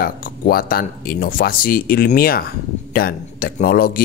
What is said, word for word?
kekuatan inovasi ilmiah dan teknologi